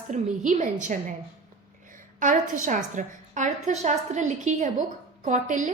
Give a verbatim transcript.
शास्त्र में ही मेंशन है। अर्थशास्त्र, अर्थशास्त्र लिखी है बुक कौटिल्य